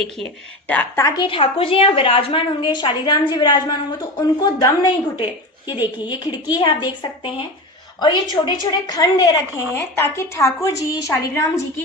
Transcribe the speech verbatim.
देखिए, ता, ताकि ठाकुर जी यहाँ विराजमान होंगे, शालीराम जी विराजमान होंगे तो उनको दम नहीं घुटे। ये देखिए, ये खिड़की है, आप देख सकते हैं, और ये छोटे छोटे खंड दे रखे हैं ताकि ठाकुर जी, शालीग्राम जी की